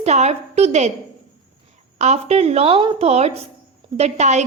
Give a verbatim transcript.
starved to death. After long thoughts, the tiger